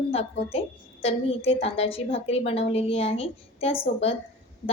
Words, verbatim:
दाखवते. तर मी इथे तांदळाची भाकरी बनवलेली आहे. त्यासोबत